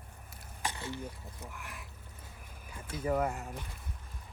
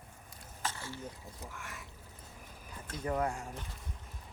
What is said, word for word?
થઈ ગયો થાકી જવાય આમ